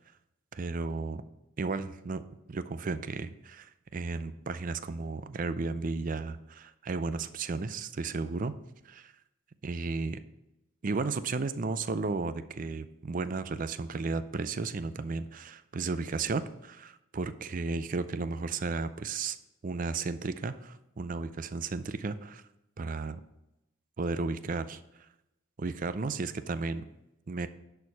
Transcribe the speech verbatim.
Pero igual, no, yo confío en que en páginas como Airbnb ya hay buenas opciones, estoy seguro. Y, y buenas opciones no solo de que buena relación calidad-precio, sino también pues de ubicación, porque creo que lo mejor será pues una céntrica, una ubicación céntrica para poder ubicar, ubicarnos. Y es que también me